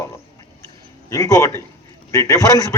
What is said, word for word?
ఇంకొకటి the difference